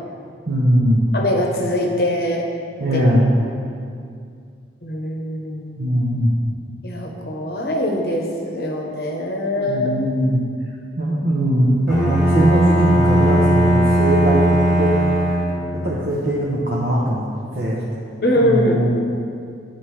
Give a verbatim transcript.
うん。雨が続いて、えで、え。うーん、うん。いや、怖いですようね。ん。いや、うん。でもこの梅雨の時期に限らずなんか水害ってやっぱり増えているのかなと思って、あうん。の、